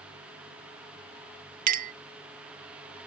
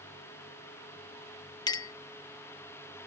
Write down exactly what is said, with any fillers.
(no speech)